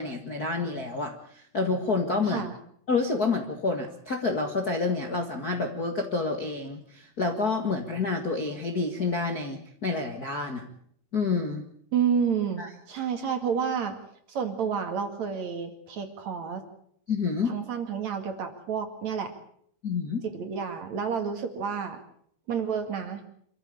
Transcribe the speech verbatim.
manage ในด้านนี้แล้วอะแล้วทุกคนก็เหมือคนเรารู้สึกว่าเหมือนทุกคนอะถ้าเกิดเราเข้าใจเรื่องเนี้ยเราสามารถแบบเวิร์กกับตัวเราเอง แล้วก็เหมือนพัฒนาตัวเองให้ดีขึ้นได้ในในหลาย ๆ ด้านอะอืมอืมใช่ใช่เพราะว่าส่วนตัวเราเคยเทคคอร์สอือหือทั้งสั้นทั้งยาวเกี่ยวกับพวกเนี่ยแหละ อือหือจิตวิทยา แล้วเรารู้สึกว่ามันเวิร์กนะ